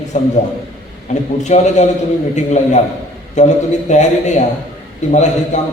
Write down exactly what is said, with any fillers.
समजा आणि पुढच्या वेळेला ज्यावेळेला तुम्ही मिटिंगला याल त्यावेळेला तुम्ही तयारीने या की मला हे काम